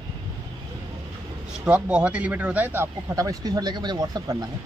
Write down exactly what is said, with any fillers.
Stock बहुत ही limited होता है, तो आपको फटाफट स्क्रीनशॉट लेके मुझे व्हाट्सअप करना है।